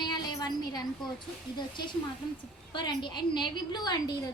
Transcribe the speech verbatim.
లేవని మీరు అనుకోవచ్చు. ఇది వచ్చేసి మాత్రం సూపర్ అండి. అండ్ నేవీ బ్లూ అండి. ఇది